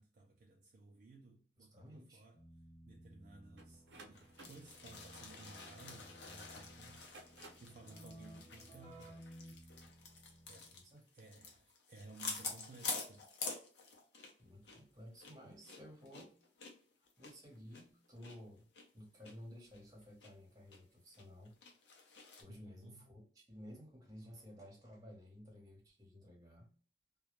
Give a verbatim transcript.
ficava querendo ser ouvido, botava fora determinadas coisas que estavam passando e falando com alguém de confiança. É, é realmente complexo. Muito complexo, mas eu vou, vou seguir. Tô, não quero não deixar isso afetar a minha carreira profissional. Hoje mesmo, foi, mesmo com crise de ansiedade, trabalhei, entreguei o que tinha de entregar.